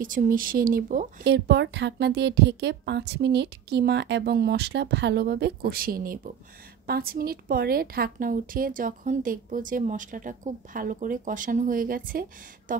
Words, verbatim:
কিছু মিশিয়ে নিব। এরপর ঢাকনা দিয়ে ঢেকে পাঁচ মিনিট কিমা এবং মশলা ভালোভাবে কষিয়ে নিব। পাঁচ মিনিট পরে ঢাকনা উঠিয়ে যখন দেখব যে মশলাটা খুব ভালো করে কষানো হয়ে গেছে, তখন